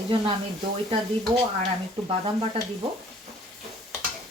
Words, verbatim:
এই জন্য আমি দইটা দিব আর আমি একটু বাদাম বাটা দিব।